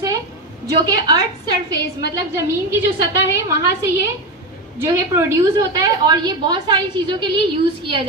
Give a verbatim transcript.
से, जो कि अर्थ सरफेस मतलब ज़मीन की जो सतह है वहाँ से ये जो है प्रोड्यूस होता है और ये बहुत सारी चीज़ों के लिए यूज़ किया जाता है।